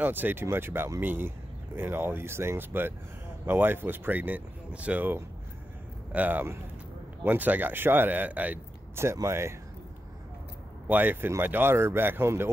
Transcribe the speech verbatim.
I don't say too much about me and all these things, but my wife was pregnant, so um, once I got shot at, I sent my wife and my daughter back home to